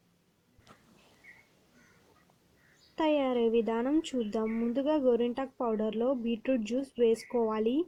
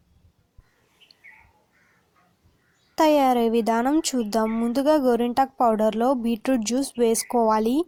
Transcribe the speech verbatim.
తయారీ విధానం చూద్దాం. ముందుగా గోరింటాకు పౌడర్లో బీట్రూట్ జ్యూస్ వేసుకోవాలి.